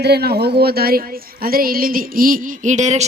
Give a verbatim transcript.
ಅಂದ್ರೆ ನಾವು ಹೋಗುವ ದಾರಿ ಅಂದ್ರೆ ಇಲ್ಲಿಂದ ಈ ಈ ಡೈರೆಕ್ಷನ್